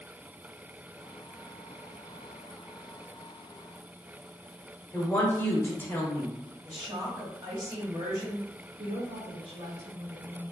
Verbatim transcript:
I want you to tell me. The shock of icy immersion. You know how vigilante